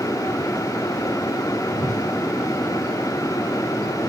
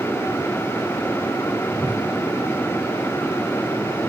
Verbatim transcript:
(no speech)